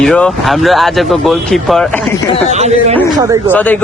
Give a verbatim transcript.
hero हाम्रो आजको goalkeeper सधैँको